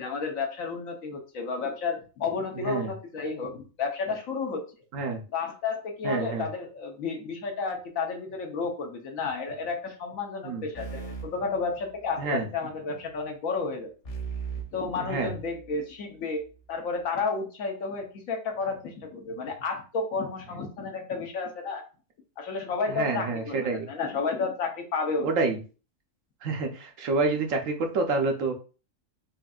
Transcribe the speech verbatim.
যে আমাদের ব্যবসার উন্নতি হচ্ছে বা ব্যবসার অবনতি বা হ্যাঁ, উন্নতি যাই হোক, ব্যবসাটা শুরু হচ্ছে। হ্যাঁ, তো আস্তে, আস্তে কি হ্যাঁ, হবে হ্যাঁ। তাদের আ বি বিষয়টা আরকি তাদের ভিতরে গ্রো করবে যে না এরা এরা একটা সম্মানজনক হুম। পেশা। যে একটা ছোটখাটো ব্যবসা থেকে আস্তে, হ্যাঁ, আস্তে আমাদের ব্যবসাটা অনেক বড় হয়ে যাচ্ছে। তো হ্যাঁ, মানুষজন দেখবে, শিখবে। তারপরে তারাও উৎসাহিত হয়ে কিছু একটা করার চেষ্টা করবে। মানে আত্মকর্মসংস্থানের একটা বিষয় আছে না? আসলে সবাই তো আর হ্যাঁ, হ্যাঁ, চাকরি করবে না, সেটাই। তাই না? সবাই তো আর চাকরি পাবেও না। ওটাই। সবাই যদি চাকরি করত তাহলে তো